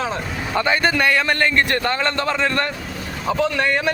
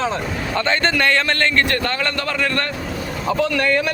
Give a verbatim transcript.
അതായത് നിയമം ലംഘിച്ച് താങ്കൾ എന്താ പറഞ്ഞിരുന്നത്? അപ്പോൾ നിയമം